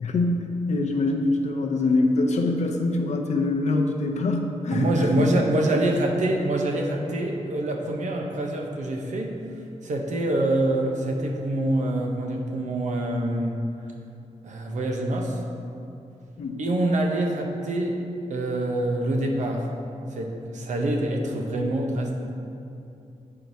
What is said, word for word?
Et j'imagine que tu dois avoir des anecdotes sur des personnes qui ont raté le l'heure du départ. Moi, je moi j'a moi j'allais rater moi j'allais rater, heu, la première croisière que j'ai fait, c'était, heu, c'était pour mon, heu, comment dire? Pour mon, hem, heu, voyage de noces Mmh. et on allait rater, heu, le départ. C'est ça allait être vraiment drastique.